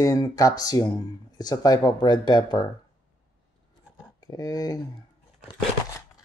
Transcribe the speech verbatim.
in capsicum. It's a type of red pepper. Okay.